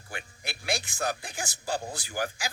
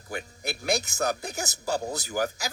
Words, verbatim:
liquid. It makes the biggest bubbles you have ever